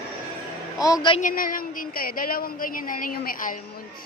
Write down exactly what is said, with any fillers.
Oh, ganyan na lang din kayo. Dalawang ganyan na lang yung may almonds.